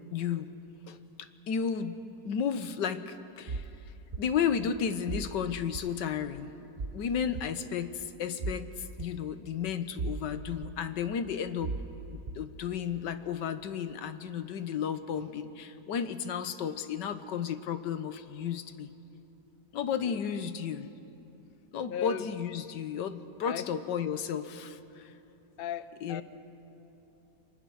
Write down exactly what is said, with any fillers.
You you move like the way we do things in this country is so tiring. Women expect expect you know the men to overdo, and then when they end up doing like overdoing and you know doing the love bombing, when it now stops, it now becomes a problem of "you used me." Nobody used you. Nobody Um, used you. You brought I, it upon yourself. I, I, Yeah.